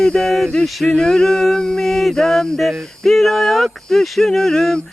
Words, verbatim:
de düşünürüm midemde, bir ayak düşünürüm.